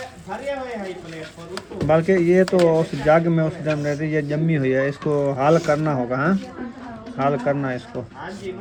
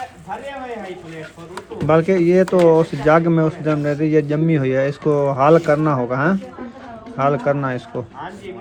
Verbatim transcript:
बल्कि ये तो उस जग में उस टाइम रहती है, जमी हुई है, इसको हाल करना होगा। हाँ, हाल करना है इसको।